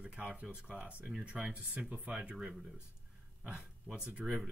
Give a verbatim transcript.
the calculus class and you're trying to simplify derivatives. Uh, what's a derivative?